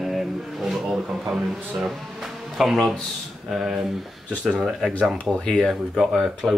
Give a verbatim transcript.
um, all, the, all the components. So com rods, um, just as an example here, we've got a closed